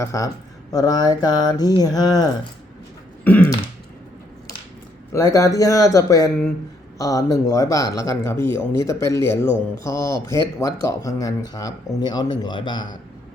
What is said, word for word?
นะครับรายการที่ห้า รายการที่ห้าจะเป็นอ่าหนึ่งร้อยบาทแล้วกันครับพี่องค์นี้จะเป็นเหรียญหลวงพ่อเพชรวัดเกาะพังงันครับองค์นี้เอาหนึ่งร้อยบาท